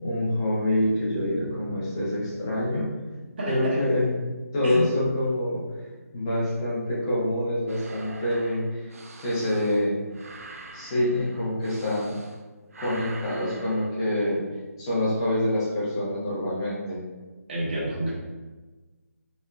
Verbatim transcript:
un hobby que yo diga como este es extraño. Creo que todos son como bastante comunes, bastante que se, sí, como que están conectados con lo que son los hobbies de las personas normalmente. Entiendo.